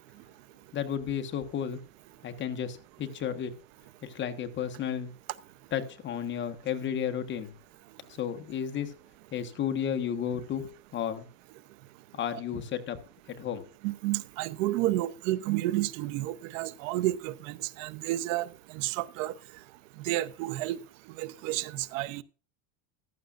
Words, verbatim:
That would be so cool. I can just picture it. It's like a personal touch on your everyday routine. So, is this a studio you go to, or are you set up at home? I go to a local community studio. It has all the equipments and there's an instructor there to help with questions. I